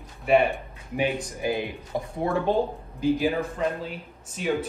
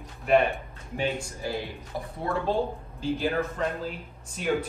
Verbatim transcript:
that makes a affordable, beginner-friendly C O two